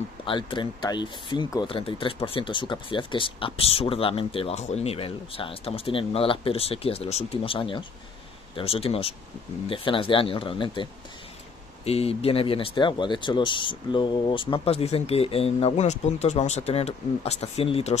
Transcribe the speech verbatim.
al treinta y cinco o treinta y tres por ciento de su capacidad, que es absurdamente bajo el nivel. O sea, estamos teniendo una de las peores sequías de los últimos años, de los últimos decenas de años realmente, y viene bien este agua. De hecho, los, los mapas dicen que en algunos puntos vamos a tener hasta cien litros